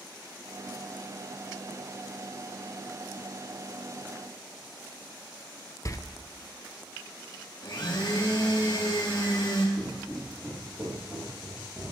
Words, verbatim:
(no speech)